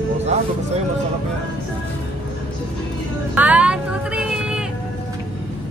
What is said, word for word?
Sabi ko sa'yo, masarap yan. One, two, three!